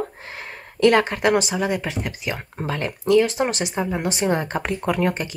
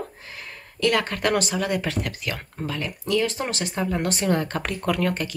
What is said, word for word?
Y la carta nos habla de percepción, ¿vale? Y esto nos está hablando signo de Capricornio, que aquí